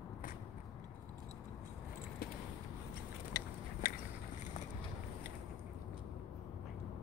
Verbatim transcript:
(no speech)